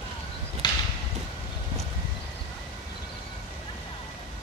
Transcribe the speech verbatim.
(no speech)